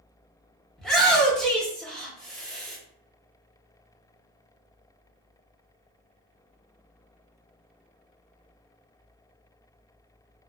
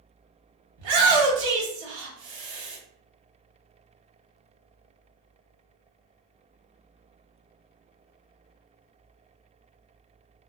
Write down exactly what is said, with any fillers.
(no speech)